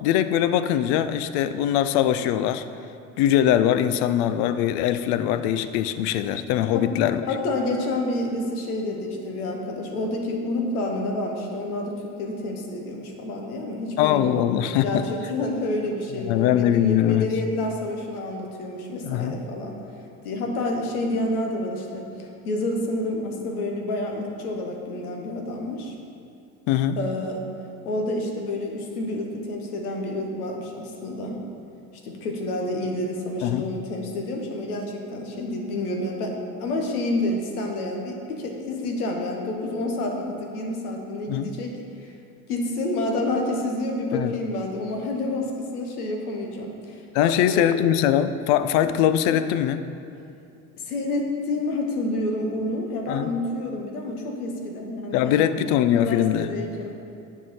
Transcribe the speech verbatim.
Direkt böyle bakınca işte bunlar savaşıyorlar. Cüceler var, insanlar var, böyle elfler var, değişik değişik bir şeyler, değil mi? Hobbitler var. Hatta geçen birisi şey dedi işte bir arkadaş. Oradaki gruplar mı ne varmış? işte, Onlar da Türkleri temsil ediyormuş falan diye ama hiç Allah bilmiyorum. Allah. Gerçekten öyle bir şey mi? Ya O ben de medeniyet, bilmiyorum, evet. medeniyetler savaşını anlatıyormuş vesaire Aha. falan diye. Hatta şey diyenler de var işte. Yazarı sanırım aslında böyle bayağı ırkçı olarak bilinen bir adammış. Hı hı. Ee, Orada işte böyle üstün bir ırkı temsil eden bir ırk varmış aslında. İşte kötülerle iyilerin Aha. savaşını onu temsil ediyormuş ama gerçekten şey değil bilmiyorum yani ben ama şeyim de listemde yani bir, bir kez izleyeceğim yani dokuz on saat mi artık yirmi saat mi ne Hı. gidecek gitsin madem herkes izliyor bir Evet. bakayım ben de o mahalle baskısını şey yapamayacağım. Sen şeyi seyrettin mi Serap? Fa- Fight Club'ı seyrettin mi? Seyrettiğimi hatırlıyorum onu ya ben Ha? unutuyorum bir de ama çok eskiden yani Ya Brad Pitt oynuyor filmde. üniversitedeyken.